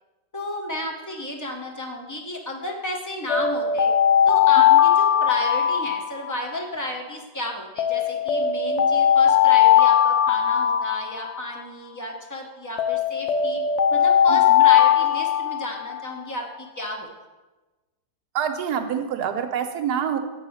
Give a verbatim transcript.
तो मैं आपसे ये जानना चाहूँगी कि अगर पैसे ना होते, तो आपकी जो प्रायोरिटी है, सर्वाइवल प्रायोरिटीज़ क्या होते? जैसे कि मेन चीज़ फर्स्ट प्रायोरिटी आपका खाना होता या पानी या छत या फिर सेफ्टी मतलब फर्स्ट प्रायोरिटी लिस्ट में जानना चाहूँगी आपकी क्या होती? अ, जी हाँ, बिल्कुल, अगर पैसे ना हो